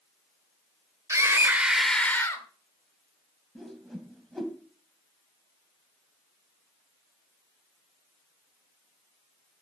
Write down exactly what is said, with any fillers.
(no speech)